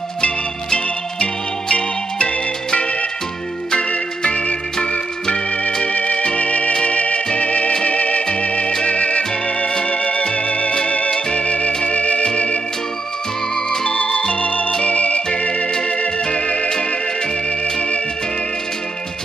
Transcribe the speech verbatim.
(no speech)